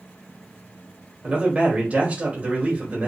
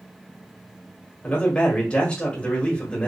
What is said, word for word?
Another battery dashed out to the relief of the